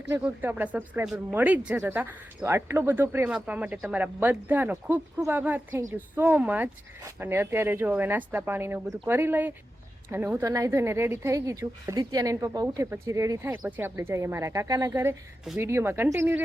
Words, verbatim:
ને કોઈક તો આપણા સબસ્ક્રાઈબર મળી જ જતા હતા. તો આટલો બધો પ્રેમ આપવા માટે તમારા બધાનો ખૂબ ખૂબ આભાર. Thank you so much. અને અત્યારે જો હવે નાસ્તા પાણીને એવું બધું કરી લઈએ અને હું તો નાહી ધોઈને રેડી થઈ ગઈ છું. દિત્યાને પપ્પા ઉઠે પછી રેડી થાય પછી આપણે જઈએ મારા કાકાના ઘરે. વિડીયોમાં કન્ટિન્યુ